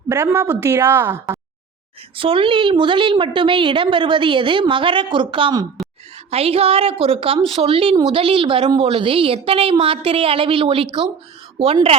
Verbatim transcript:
பிரம்மபுத்திரா. சொல்லில் முதலில் மட்டுமே இடம்பெறுவது எது? மகர குறுக்கம். ஐகார குறுக்கம் சொல்லின் முதலில் வரும்பொழுது எத்தனை மாத்திரை அளவில் ஒலிக்கும்? ஒன்றரை.